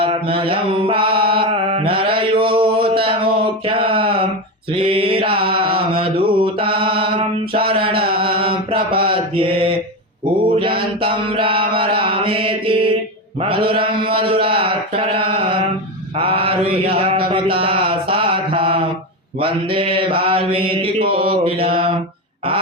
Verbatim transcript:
आत्मजं वा नरयूतमुख्यं श्रीरामदूतं शरणं प्रपद्ये कूजन्तं राम रामेति मधुरं मधुराक्षरम् आरुह्य कविता शाखां वन्दे वाल्मीकि कोकिलम्।